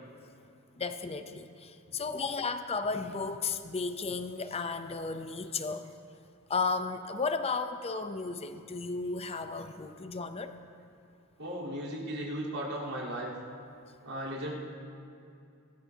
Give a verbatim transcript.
Definitely. So we have covered books, baking, and uh, nature. Um, what about uh, music? Do you have a go-to genre? Oh, music is a huge part of my life. I listen